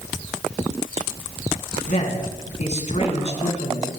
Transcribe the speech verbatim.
That is strange gentlemen.